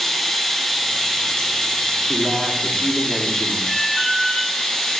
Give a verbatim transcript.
La suicidio en la Argentina.